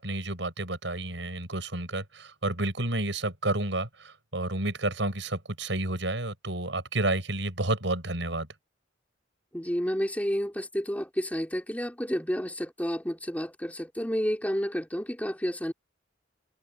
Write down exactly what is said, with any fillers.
आपने ये जो बातें बताई हैं इनको सुनकर, और बिल्कुल मैं ये सब करूँगा और उम्मीद करता हूँ कि सब कुछ सही हो जाए। तो आपकी राय के लिए बहुत-बहुत धन्यवाद। जी, मैं हमेशा यहीं उपस्थित हूँ आपकी सहायता के लिए। आपको जब भी आवश्यकता हो आप मुझसे बात कर सकते हो और मैं यही कामना करता हूँ कि काफ़ी आसानी